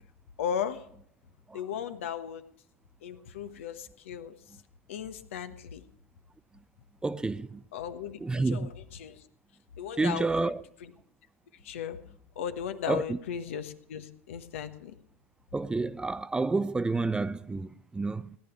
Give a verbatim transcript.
or the one that would improve your skills instantly? Okay. Or would you, which one would you choose? The one that would Future. predict the future, or the one that will Okay. increase your skills instantly? Okay. I, I'll go for the one that will, you know,